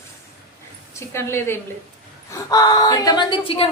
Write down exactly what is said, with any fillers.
Chicken లేదు, ఏం లేదు. ఎంతమందికి చికెన్